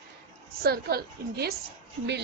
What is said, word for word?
circle in this building.